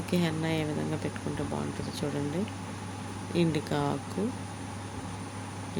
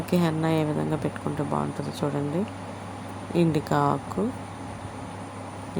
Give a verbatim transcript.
Okay, henna ఏ విధంగా పెట్టుకుంటే బాగుంటుందో చూడండి. ఇండికా ఆకు,